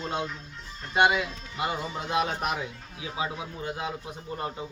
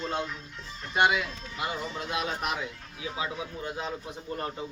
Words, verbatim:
બોલાવું છું ત્યારે મારો રોમ રજા આલે તારે એ પાર્ટ ઉપર હું રજા આલું પછી બોલાવતો